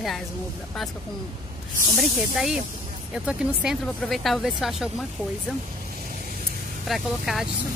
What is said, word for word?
reais um ovo da Páscoa com um brinquedo. Daí eu tô aqui no centro, vou aproveitar e vou ver se eu acho alguma coisa pra colocar de